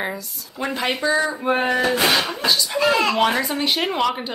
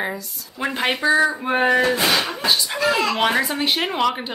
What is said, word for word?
When Piper was, I mean, she's probably like one or something. She didn't walk until